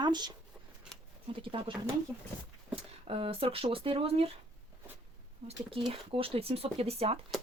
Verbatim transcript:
Амш. Ось такі також гарненькі. сорок шостий розмір. Ось такі коштують сімсот п'ятдесят.